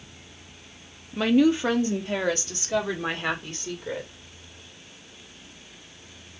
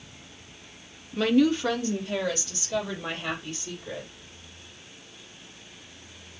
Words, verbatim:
My new friends in Paris discovered my happy secret.